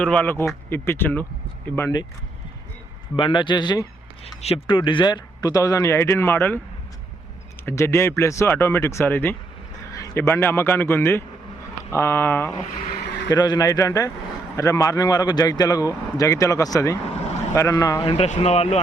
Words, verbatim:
వాళ్ళకు ఇప్పించిండు ఈ బండి బండి వచ్చేసి Swift Dzire two thousand eighteen model ZI plus automatic sir ఇది ఈ బండి అమ్మకానికి ఉంది ఈరోజు నైట్ అంటే రేపు మార్నింగ్ వరకు జగిత్యాలకు జగిత్యాలకు వస్తుంది ఎవరన్నా ఇంట్రెస్ట్ ఉన్న వాళ్ళు